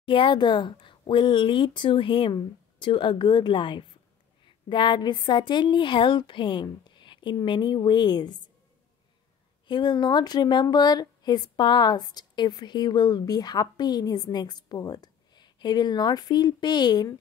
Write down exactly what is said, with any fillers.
together will lead to him to a good life that will certainly help him in many ways. He will not remember his past if he will be happy in his next birth. He will not feel pain